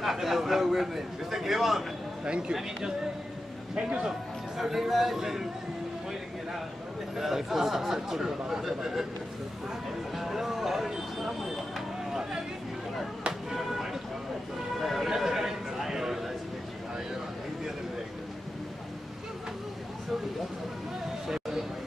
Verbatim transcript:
No women. Mister Kevan. Thank you. Thank you, sir. Thank you.